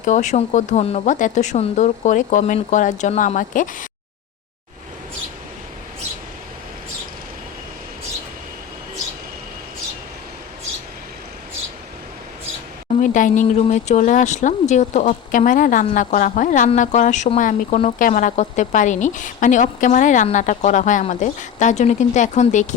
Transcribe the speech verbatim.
অসংখ্য ধন্যবাদ এত সুন্দর করে কমেন্ট করার জন্য আমাকে। আমি ডাইনিং রুমে চলে আসলাম, যেহেতু অফ ক্যামেরায় রান্না করা হয়। রান্না করার সময় আমি কোনো ক্যামেরা করতে পারিনি, মানে অফ ক্যামেরায় রান্নাটা করা হয় আমাদের, তার জন্য কিন্তু এখন দেখি